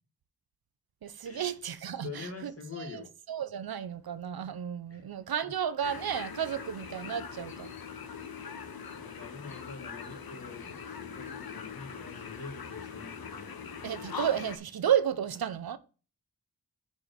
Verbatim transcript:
いやすげえっていうか、それは普通すごいよ。そうじゃないのかな。うん、もう感情がね、家族みたいになっちゃうから。だからもうだから僕家族に対して元気をしないといけない。え、例えば、え、ひどいことをしたの？